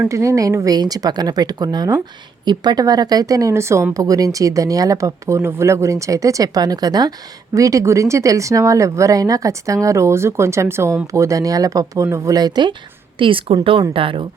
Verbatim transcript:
వాటిని నేను వేయించి పక్కన పెట్టుకున్నాను. ఇప్పటి వరకు అయితే నేను సోంపు గురించి, ధనియాల పప్పు, నువ్వుల గురించి అయితే చెప్పాను కదా. వీటి గురించి తెలిసిన వాళ్ళు ఎవరైనా ఖచ్చితంగా రోజు కొంచెం సోంపు, ధనియాల పప్పు, నువ్వులైతే తీసుకుంటూ ఉంటారు.